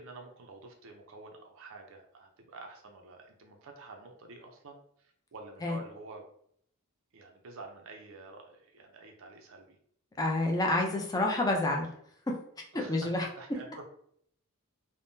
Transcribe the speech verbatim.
إن أنا ممكن لو ضِفت مكوِّن أو حاجة هتبقى أحسن والّا لأ؟ أنتِ منفتحة على النقطة دي أصلًا والّا من النوع آآ اللي هو يعني بيزعل من أي ر يعني أي تعليق سلبي؟ آآ لأ، عايزة الصراحة بازعل مش باح حلو.